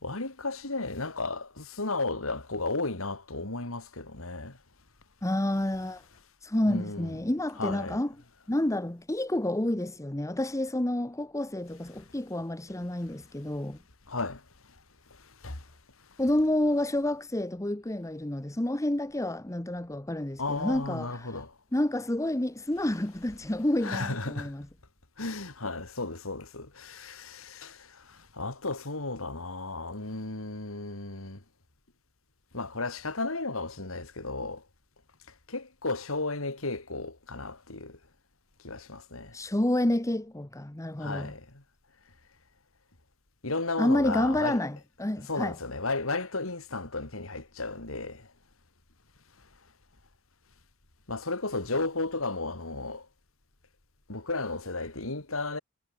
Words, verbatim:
割かしね、なんか素直な子が多いなと思いますけどね。ああ、そううなんですね。ん、今ってなんか、はい。あんなんだろう、いい子が多いですよね。私、その高校生とか、大きい子はあんまり知らないんですけど、はい。子供が小学生と保育園がいるので、その辺だけはなんとなくわかるんですけど、なんああ、なか、るほど。なんかすごいみ素直な子たちが多いなって思います。はい、そうです、そうです。あとはそうだな、うーん。まあ、これは仕方ないのかもしれないですけど、結構省エネ傾向かなっていう気はしますね。省エネ傾向か。なるほはど。い。いろんなもあんまり頑のが張ら割、ない。はい。そうなんはい。ですよね。割、割とインスタントに手に入っちゃうんで、まあ、それこそ情報とかも、あの、僕らの世代ってインターネット